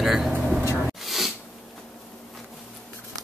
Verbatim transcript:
Turn.